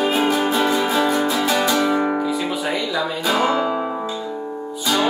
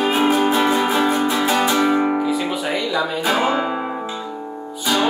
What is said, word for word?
¿Qué hicimos ahí? La menor, sol,